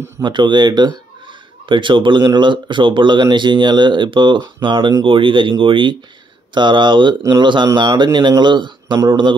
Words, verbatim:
മറ്റൊക്കെ ആയിട്ട് പെറ്റ് ഷോപ്പുകൾ ഇങ്ങനെയുള്ള ഷോപ്പുകളിലൊക്കെ അന്വേഷിച്ച് കഴിഞ്ഞാൽ ഇപ്പോൾ നാടൻ കോഴി, കരിങ്കോഴി, താറാവ് ഇങ്ങനെയുള്ള സാധനം നാടൻ ഇനങ്ങൾ നമ്മുടെ ഇവിടെ നിന്ന്